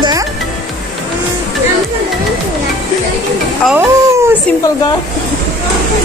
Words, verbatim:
Girl? Oh, simple girl.